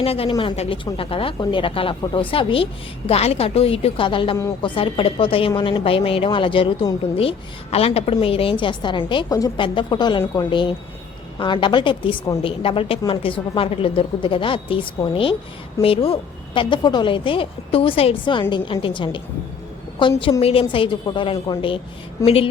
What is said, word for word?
అయినా కానీ మనం తగిలించుకుంటాం కదా కొన్ని రకాల ఫొటోస్, అవి గాలికి అటు ఇటు కదలడము, ఒక్కోసారి పడిపోతాయేమోనని భయం వేయడం అలా జరుగుతూ ఉంటుంది. అలాంటప్పుడు మీరు ఏం చేస్తారంటే కొంచెం పెద్ద ఫోటోలు అనుకోండి, డబల్ టేప్ తీసుకోండి. డబల్ టేప్ మనకి సూపర్ మార్కెట్లో దొరుకుతుంది కదా, అది తీసుకొని మీరు పెద్ద ఫోటోలు అయితే టూ సైడ్స్ అంటి అంటించండి. కొంచెం మీడియం సైజు ఫోటోలు అనుకోండి మిడిల్